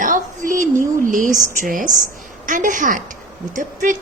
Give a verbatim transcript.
lovely new lace dress and a hat with a pretty